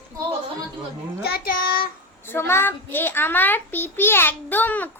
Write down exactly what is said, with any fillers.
Tata. Soma এই আমার পিপি একদম